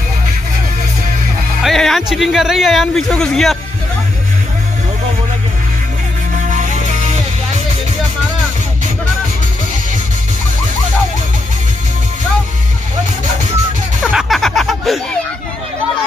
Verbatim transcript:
अरे यहाँ चीटिंग कर रही है, यहाँ बीच में घुस गया।